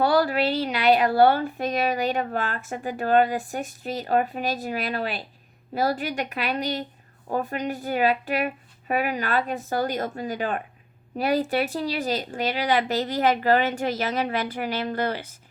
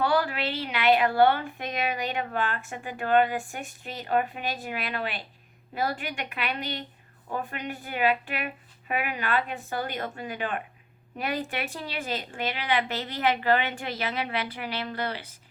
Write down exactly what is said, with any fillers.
cold, rainy night, a lone figure laid a box at the door of the Sixth Street orphanage and ran away. Mildred, the kindly orphanage director, heard a knock and slowly opened the door. Nearly thirteen years later, that baby had grown into a young inventor named Louis.